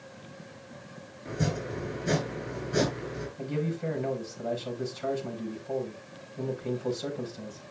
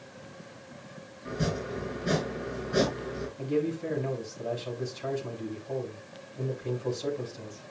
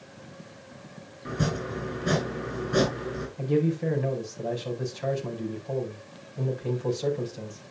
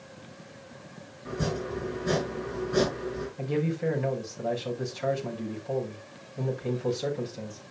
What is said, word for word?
I give you fair notice that I shall discharge my duty fully, in the painful circumstance